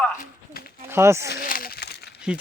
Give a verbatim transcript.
खास ही